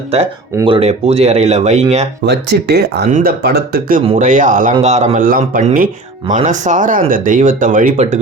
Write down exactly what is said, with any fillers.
உங்களுடைய பூஜை அறையில் வைங்க. வச்சுட்டு அந்த படத்துக்கு முறையாக அலங்காரம் எல்லாம் பண்ணி மனசார அந்த தெய்வத்தை வழிபட்டு